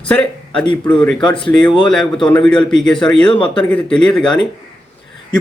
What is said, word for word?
సరే అది ఇప్పుడు రికార్డ్స్ లేవో లేకపోతే ఉన్న వీడియోలు పీకేసారో ఏదో మొత్తానికి అయితే తెలియదు. కానీ